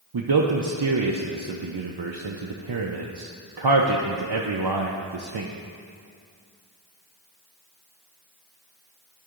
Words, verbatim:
We built the mysteriousness of the universe into the pyramids, carved it into every line of the Sphinx.